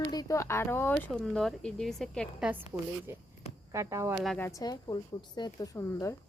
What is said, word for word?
ফুলটি তো আরও সুন্দর। এটি হচ্ছে ক্যাকটাস ফুল, এই যে কাটাওয়ালা গাছে ফুল ফুটছে, এত সুন্দর।